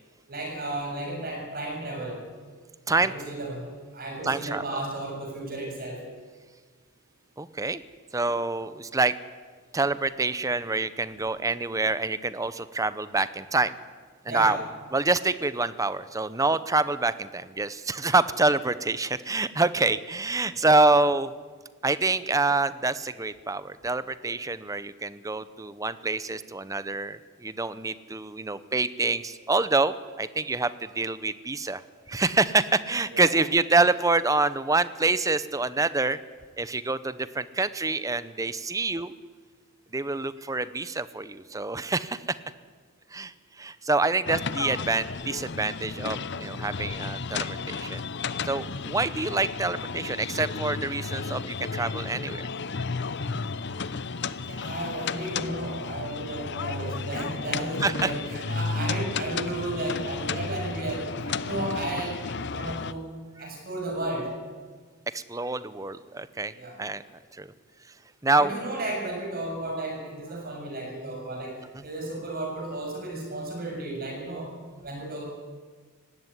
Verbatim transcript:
like uh, like a ti- time travel, I Time could see the I could time see the travel. past or the future itself. Okay. So it's like teleportation where you can go anywhere and you can also travel back in time. And Yeah, now, well, just stick with one power. So no travel back in time, just drop teleportation. Okay. So I think uh, that's a great power. Teleportation where you can go to one places to another. You don't need to, you know, pay things. Although I think you have to deal with visa. Because if you teleport on one places to another, if you go to a different country and they see you, they will look for a visa for you. So, so I think that's the advan- disadvantage of you know having uh, teleportation. So why do you like teleportation except for the reasons of you can travel anywhere? I only you know I only the travel. Then then also feel like I I I do do like uh, like anywhere. No, I want to explore the world. Explore the world. Okay, Yeah. I, I, true. But Now, you know, like when we talk about like this is a fun way, like we talk about like mhm, there's a superpower, but also be responsibility. Like you know, when we talk